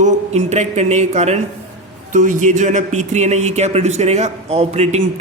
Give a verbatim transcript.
तो इंटरेक्ट करने के कारण तो ये जो है ना पी थ्री है ना, ये क्या प्रोड्यूस करेगा, ऑपरेटिंग